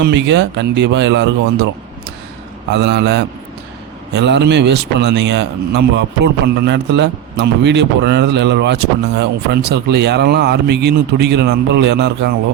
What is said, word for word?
நம்பிக்கை கண்டிப்பாக எல்லாருக்கும் வந்துடும். அதனால் எல்லாருமே வேஸ்ட் பண்ணாதீங்க. நம்ம அப்லோட் பண்ணுற நேரத்தில், நம்ம வீடியோ போடுற நேரத்தில் எல்லோரும் வாட்ச் பண்ணுங்கள். உங்கள் ஃப்ரெண்ட்ஸ் சர்க்கிளில் யாரெல்லாம் ஆர்மிக்குன்னு துடிக்கிற நண்பர்கள் யாரா இருக்காங்களோ